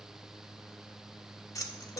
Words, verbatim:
(no speech)